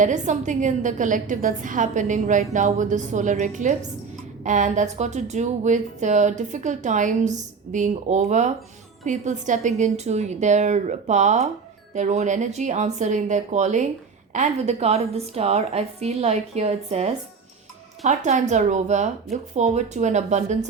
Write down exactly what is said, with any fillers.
There is something in the collective that's happening right now with the solar eclipse, and that's got to do with uh, difficult times being over, people stepping into their power, their own energy, answering their calling. And with the card of the Star, I feel like here it says, hard times are over, look forward to an abundance